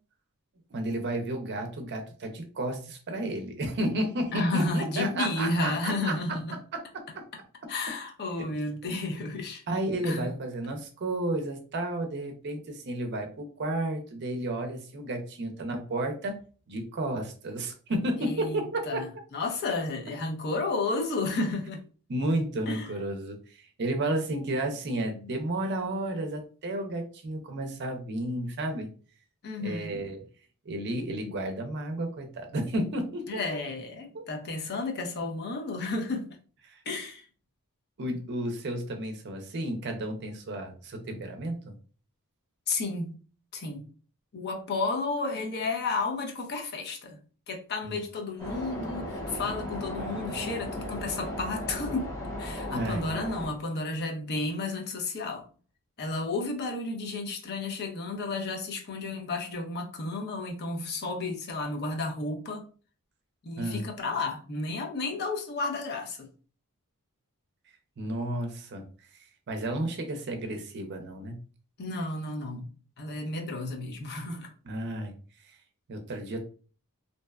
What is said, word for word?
Quando ele vai ver o gato, o gato tá de costas para ele. Ah, de birra. Oh, meu Deus. Aí ele vai fazendo as coisas, tal, de repente, assim, ele vai pro quarto, daí ele olha assim, o gatinho tá na porta, de costas. Eita. Nossa, é rancoroso. Muito rancoroso. Ele fala assim que assim, é, demora horas até o gatinho começar a vir, sabe? Uhum. É, ele, ele guarda mágoa, coitado. É, tá pensando que é só humano? O- os seus também são assim? Cada um tem sua, seu temperamento? Sim, sim. O Apollo, ele é a alma de qualquer festa. Quer estar no meio de todo mundo, fala com todo mundo, cheira tudo quanto é sapato. A Ai, Pandora não, a Pandora já é bem mais antissocial. Ela ouve barulho de gente estranha chegando, ela já se esconde embaixo de alguma cama, ou então sobe, sei lá, no guarda-roupa e fica ah, pra lá. Nem, nem dá o ar da graça. nossa. Mas ela não chega a ser agressiva, não, né? Não, não, não. Ela é medrosa mesmo. Ai, outro dia.